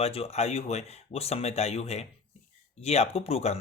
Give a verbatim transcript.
जो आयु है वो सम्मित आयु है, ये आपको प्रूव करना